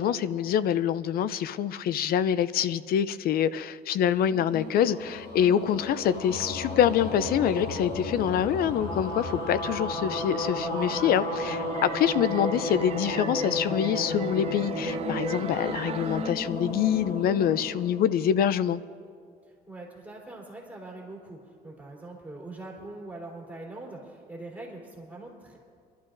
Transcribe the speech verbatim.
Non, c'est de me dire, bah, le lendemain, s'il faut, on ferait jamais l'activité, que c'était, heu, finalement une arnaqueuse et au contraire, ça t'est super bien passé malgré que ça a été fait dans la rue, hein, donc comme quoi faut pas toujours se fier se f méfier, hein. Après, je me demandais s'il y a des différences à surveiller selon les pays. Par exemple, bah, la réglementation des guides ou même, heu, sur le niveau des hébergements. Ouais, tout à fait, hein. C'est vrai que ça varie beaucoup. Donc, par exemple, heu, au Japon ou alors en Thaïlande, il y a des règles qui sont vraiment